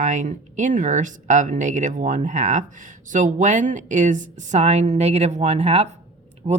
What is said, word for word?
sine inverse of negative one half. So when is sine negative one half?